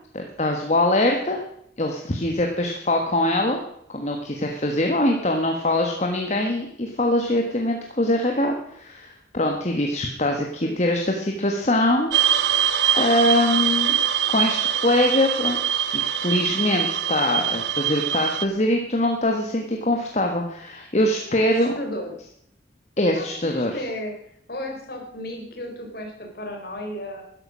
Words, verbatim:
dás o alerta, ele se quiser depois que fale com ela, como ele quiser fazer, ou então não falas com ninguém e falas diretamente com os R H. Pronto, e dizes que estás aqui a ter esta situação um, com este colega, pronto, que felizmente está a fazer o que está a fazer e que tu não estás a sentir confortável. Eu espero... É assustador. É assustador. É, ou é só comigo que eu estou com esta paranoia